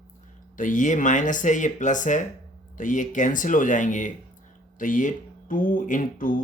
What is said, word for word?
तो ये माइनस है, ये प्लस है, तो ये कैंसिल हो जाएंगे। तो ये टू इंटू